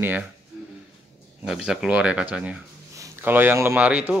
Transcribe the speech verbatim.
Ini ya, nggak bisa keluar ya kacanya. Kalau yang lemari itu